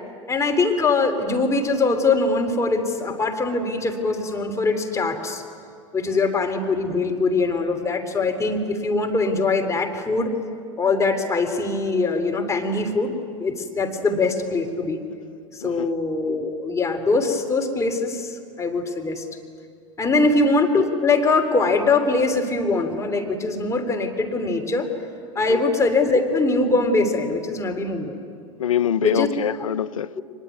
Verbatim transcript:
And I think uh, Juhu Beach is also known for its, apart from the beach, of course, it's known for its chaats, which is your pani puri, bhel puri and all of that. So I think if you want to enjoy that food, all that spicy, uh, you know, tangy food, it's that's the best place to be. So yeah, those those places I would suggest. And then if you want to like a quieter place, if you want, no, like which is more connected to nature, I would suggest like the New Bombay side, which is Navi Mumbai. Navi Mumbai, okay, I heard of that.